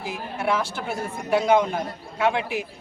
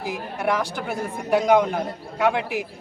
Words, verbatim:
రాష్ట్ర ప్రజలు సిద్ధంగా ఉన్నారు. కాబట్టి